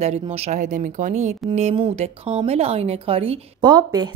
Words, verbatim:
دارید مشاهده میکنید نمود کامل آینه کاری با بهتر